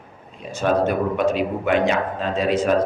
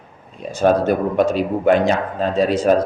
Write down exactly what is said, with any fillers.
ya, seratus dua puluh empat ribu banyak. Nah dari seratus